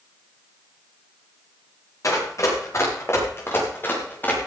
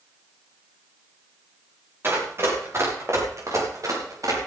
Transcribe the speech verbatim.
(no speech)